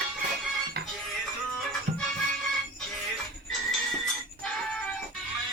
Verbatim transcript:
(no speech)